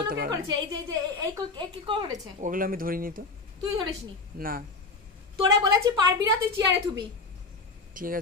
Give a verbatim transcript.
কে করেছে এই যে এই যে এই কে করেছে ওগুলো আমি ধরিনি তো তুই ধরিসনি না তোরে বলেছি পারবি না তুই চেয়ারে থুবি ঠিক আছে